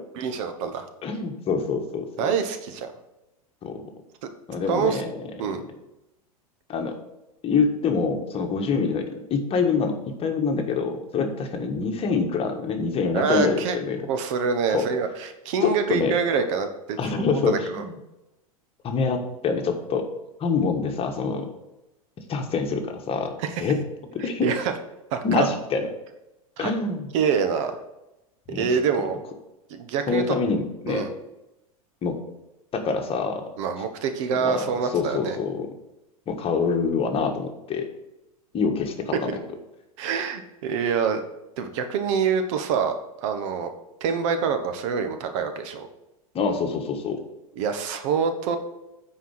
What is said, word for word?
グリーン車だったんだ。そうそうそうそう。大好きじゃん。そう。でもね、うん、あの、言っても、そのごじゅうミリがいっぱいぶんなの。いっぱいぶんなんだけど、それは確かににせんいくらなんだよね。にせんよんひゃくえんぐらいですよね。結構するね。それ今、金額いくらぐらいかなって思ったんだけど。ためあってね、ちょっと、さんぼんでさ、その、ななはっせんえんするからさ、えいや、マジってかっけえな。えー、でも、逆に言うと、そのためにね、うん、もう、だからさ、まあ、目的がそうなってたよね。そうそうそう。もう買うわなと思って、意を決して買ったんだけど。いや、でも逆に言うとさ、あの、転売価格はそれよりも高いわけでしょ。ああ、そうそうそうそう。いや、相当